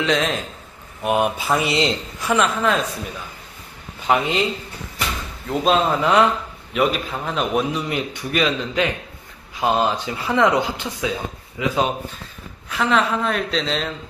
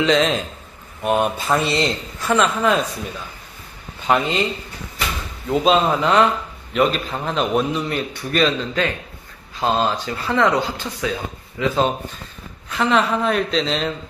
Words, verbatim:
원래 어, 방이 하나 하나였습니다. 방이 요 방 하나, 여기 방 하나, 원룸이 두 개였는데 아, 지금 하나로 합쳤어요. 그래서 하나 하나일 때는